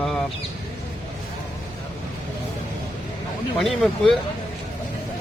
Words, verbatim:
பணியமைப்பு